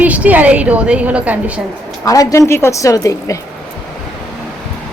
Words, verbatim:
বৃষ্টি আর এই রোদ, এই হলো কন্ডিশন। আর একজন কি করছে চলো দেখবে।